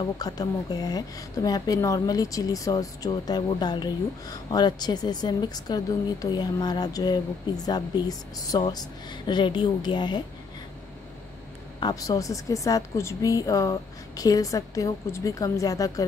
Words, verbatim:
वो ख़त्म हो गया है। तो मैं यहाँ पे नॉर्मली चिली सॉस जो होता है वो डाल रही हूँ और अच्छे से इसे मिक्स कर दूँगी। तो ये हमारा जो है वो पिज़्ज़ा बेस सॉस रेडी हो गया है। आप सॉसेस के साथ कुछ भी आ, खेल सकते हो, कुछ भी कम ज़्यादा कर